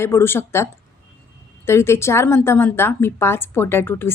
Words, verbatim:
पडू शकतात. तरी ते चार म्हणता म्हणता मी पाच पोटॅटो ट्विस्ट